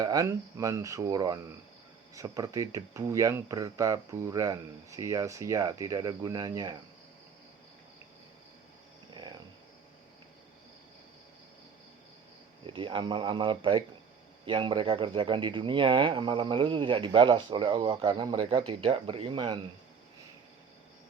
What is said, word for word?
an mansuron, seperti debu yang bertaburan, sia-sia, tidak ada gunanya. Ya. Jadi amal-amal baik yang mereka kerjakan di dunia, amal-amal itu tidak dibalas oleh Allah karena mereka tidak beriman.